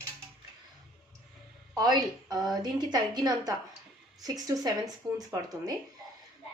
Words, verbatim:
Oil దీనికి తగినంత six to seven spoons పడుతుంది.